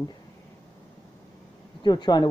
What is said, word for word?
Still trying to